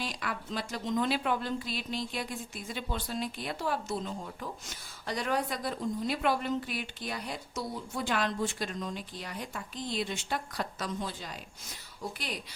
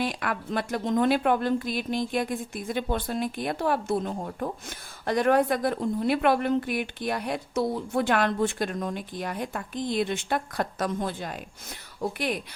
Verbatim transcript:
आप मतलब उन्होंने प्रॉब्लम क्रिएट नहीं किया, किसी तीसरे पर्सन ने किया, तो आप दोनों हर्ट हो। अदरवाइज अगर उन्होंने प्रॉब्लम क्रिएट किया है तो वो जानबूझकर उन्होंने किया है ताकि ये रिश्ता ख़त्म हो जाए। ओके,